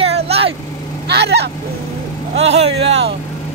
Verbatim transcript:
life. Ada. Oh, no.